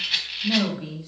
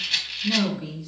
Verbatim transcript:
No, please.